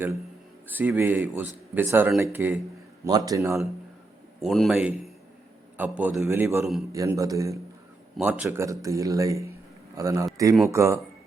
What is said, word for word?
CBI விசாரணைக்கு மாற்றினால் உண்மை அப்போது வெளிவரும் என்பது மாற்று கருத்து இல்லை. அதனால் திமுக